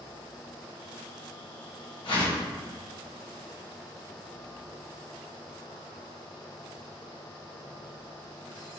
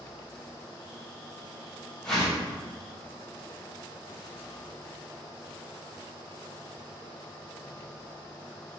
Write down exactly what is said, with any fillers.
(no speech)